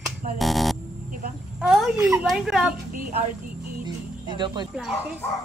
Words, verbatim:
Mali. Diba? Oh, Minecraft. B R D E D. Hindi dapat. Plantes.